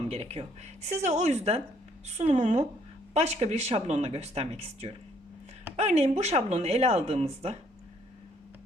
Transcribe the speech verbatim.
gerekiyor. Size o yüzden sunumumu başka bir şablonla göstermek istiyorum. Örneğin bu şablonu ele aldığımızda